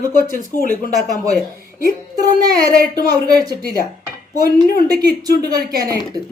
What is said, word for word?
കൊച്ചിന് സ്കൂളിൽ കൊണ്ടാക്കാൻ പോയ ഇത്ര നേരമായിട്ടും അവർ കഴിച്ചിട്ടില്ല. പൊന്നുണ്ട് കിച്ചുണ്ട് കഴിക്കാനായിട്ട്.